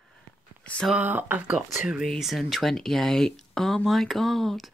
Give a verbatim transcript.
So I've got to reason twenty-eight. Oh my god.